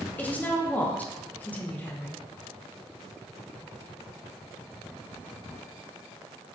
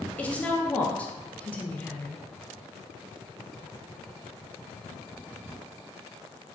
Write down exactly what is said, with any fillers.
It is now what? Continued Henry.